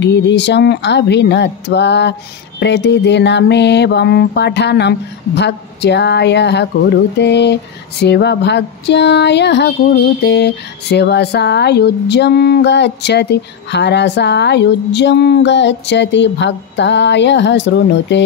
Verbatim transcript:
गिरिशम् अभिनत्वा प्रतिदिनमेवं पठनं भक्त्यायः कुरुते शिवभक्त्यायः कुरुते शिवसायुज्यं गच्छति हरसायुज्यं गच्छति भक्तायः शृणुते।